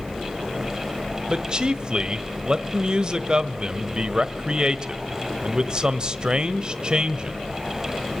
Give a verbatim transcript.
But chiefly let the music of them be recreative, and with some strange changes,